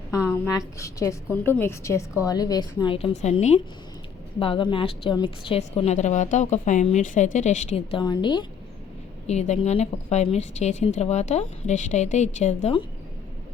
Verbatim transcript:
Mash చేసుకుంటూ mix చేసుకోవాలి. వేసిన ఐటమ్స్ అన్నీ బాగా మ్యాష్ మిక్స్ చేసుకున్న తర్వాత ఒక ఫైవ్ మినిట్స్ అయితే రెస్ట్ ఇద్దామండి. ఈ విధంగానే ఒక ఫైవ్ మినిట్స్ చేసిన తర్వాత రెస్ట్ అయితే ఇచ్చేద్దాం.